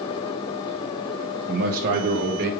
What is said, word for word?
You must either obey